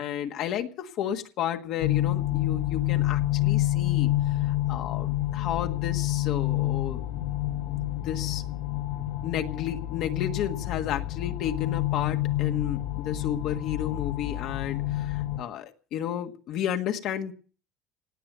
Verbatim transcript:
And I like the first part where you know you you can actually see uh, how this uh, this negli- negligence has actually taken a part in the superhero movie. And uh, you know we understand